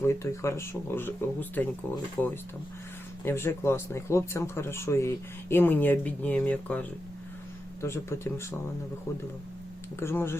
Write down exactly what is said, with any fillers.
то й хорошо, густенького якогось там. І вже класно. І хлопцям хорошо, і, і мені обідніємо, як кажуть. Тоже потім йшла, вона виходила. Я кажу, може,